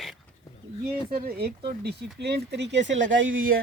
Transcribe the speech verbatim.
ये सर एक तो डिसिप्लिन तरीके से लगाई हुई है,